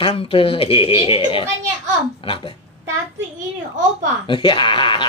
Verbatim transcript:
Tante. Ini bukannya Om. Kenapa? Tapi ini Opa. Ya.